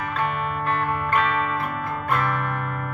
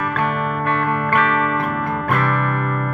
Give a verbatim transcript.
(no speech)